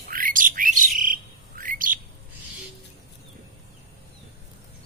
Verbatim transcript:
(no speech)